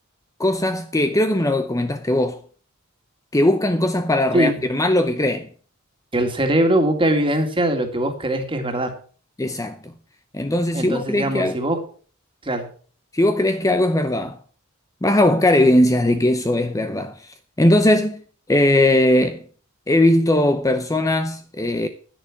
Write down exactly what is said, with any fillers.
cosas que creo que me lo comentaste vos, que buscan cosas para Sí, reafirmar lo que creen. que el cerebro busca evidencia de lo que vos creés que es verdad. Exacto. Entonces, si vos Entonces, crees digamos, si que, vos, claro, si vos crees que algo es verdad, vas a buscar evidencias de que eso es verdad. Entonces, eh, he visto personas... eh,